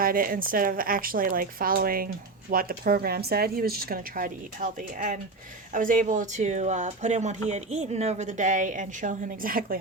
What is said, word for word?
it instead of actually like following what the program said. He was just going to try to eat healthy, and I was able to uh, put in what he had eaten over the day and show him exactly